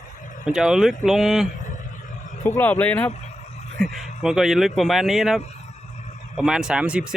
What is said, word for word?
มันจะเอาลึกลงทุกรอบเลยนะครับมันก็จะลึกประมาณนี้นะครับประมาณสามสิบเซน